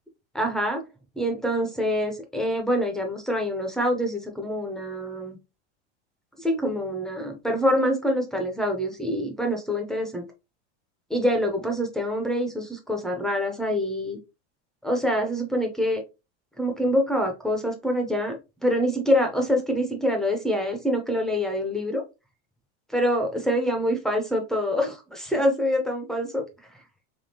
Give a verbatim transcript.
Ajá. Y entonces, eh, bueno, ella mostró ahí unos audios, hizo como una, sí, como una performance con los tales audios y bueno, estuvo interesante. Y ya y luego pasó este hombre, hizo sus cosas raras ahí. O sea, se supone que como que invocaba cosas por allá, pero ni siquiera, o sea, es que ni siquiera lo decía él, sino que lo leía de un libro, pero se veía muy falso todo. O sea, se veía tan falso.